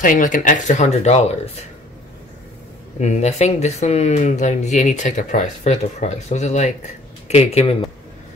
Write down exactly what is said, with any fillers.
paying like an extra hundred dollars. And I think this one, I need to check the price. Forget the price. Was it like, okay, give me my